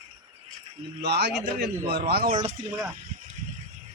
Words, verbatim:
Log ಇದ್ರೆ ರೋಗ ಹೊರಡಿಸ್ತೀನಿ ಮಗ.